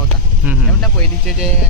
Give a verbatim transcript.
होता. पहिलीचे जे